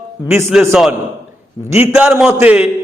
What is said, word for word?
বিশ্লেষণ। গীতার মতে